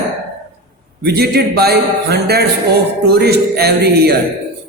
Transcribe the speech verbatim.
visited by hundreds of tourists every year.